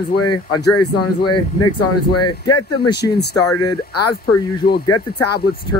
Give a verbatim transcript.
his way, Andreas is on his way, Nick's on his way. Get the machine started as per usual, get the tablets turned